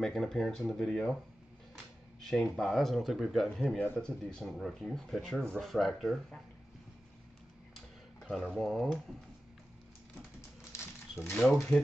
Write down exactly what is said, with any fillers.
make an appearance in the video. Shane Baz, I don't think we've gotten him yet. That's a decent rookie pitcher. Refractor. Connor Wong. So no hit